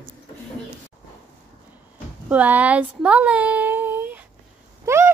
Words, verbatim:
Where's Molly? There